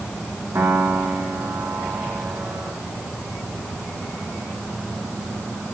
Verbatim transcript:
(no speech)